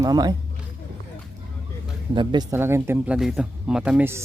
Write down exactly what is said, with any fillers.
Mama eh. The best talaga yung timpla dito. Matamis.